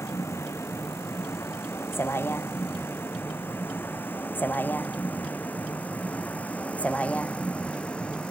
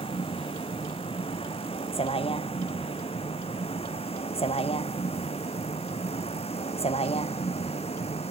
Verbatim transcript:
Se vaya, se vaya, se vaya.